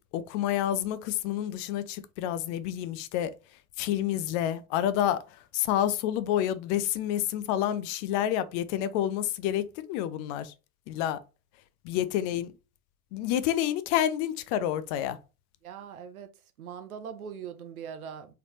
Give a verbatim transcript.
okuma yazma kısmının dışına çık biraz, ne bileyim işte film izle. Arada sağ solu boya, resim mesim falan bir şeyler yap. Yetenek olması gerektirmiyor bunlar. İlla bir yeteneğin yeteneğini kendin çıkar ortaya. Ya evet, mandala boyuyordum bir ara.